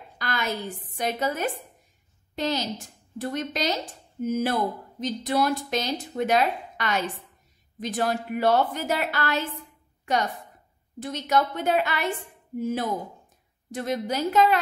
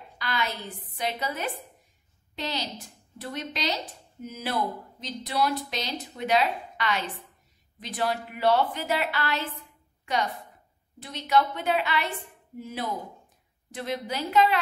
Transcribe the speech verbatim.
eyes. Circle this. Paint. Do we paint? No, we don't paint with our eyes. We don't laugh with our eyes. Cough. Do we cough with our eyes? No. Do we blink our eyes?